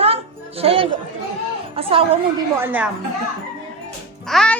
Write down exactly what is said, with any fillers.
Siya yung asawa mo, hindi mo alam. Ay!